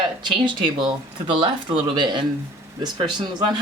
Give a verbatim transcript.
change table to the left a little bit, and this person was unhappy.